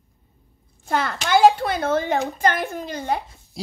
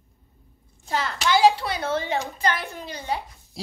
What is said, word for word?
자, 빨래통에 넣을래? 옷장에 숨길래?